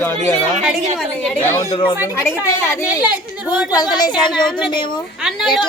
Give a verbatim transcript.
అడిగిన వాళ్ళు అడిగితే అది భూమి కొలతలేసాము మేము